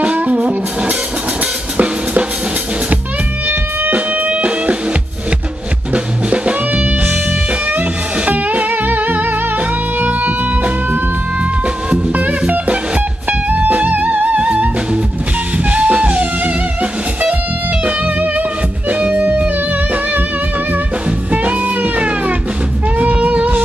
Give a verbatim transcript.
(no speech)